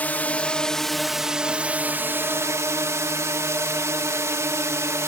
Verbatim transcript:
(no speech)